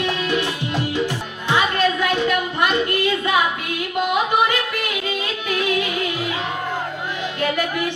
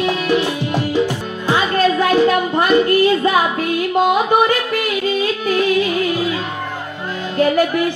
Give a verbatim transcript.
আগে যাইতাম ভাঙ্গি যাবি মধুর পিরিতি গেলে